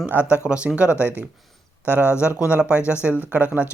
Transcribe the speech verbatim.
आता क्रॉसिंग करत आहे ती. तर जर कोणाला पाहिजे असेल कडकनाथची